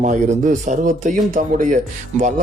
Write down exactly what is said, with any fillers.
இருந்து சர்வத்தையும் தம்முடைய வல்ல